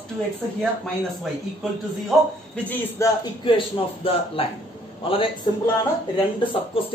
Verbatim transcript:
two x here minus y equal to zero, which is the equation of the line. വളരെ simple ആണ്. രണ്ട് sub question